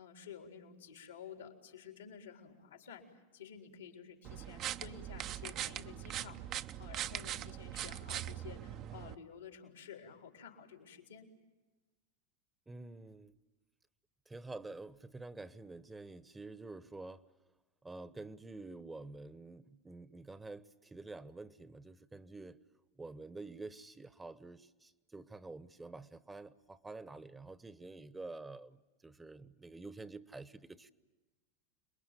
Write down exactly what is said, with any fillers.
嗯，是有那种几十欧的，其实真的是很划算。其实你可以就是提前蹲一下那些便宜的机票，呃，然后呢，提前选好这些，呃，旅游的城市，然后看好这个时间。嗯，挺好的，呃，非非常感谢你的建议。其实就是说，呃，根据我们你你刚才提提的这两个问题嘛，就是根据我们的一个喜好，就是喜喜就是看看我们喜欢把钱花在哪花花在哪里，然后进行一个就是那个优先级排序的一个区